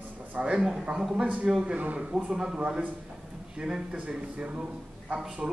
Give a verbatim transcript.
Sabemos, estamos convencidos que los recursos naturales tienen que seguir siendo absolutamente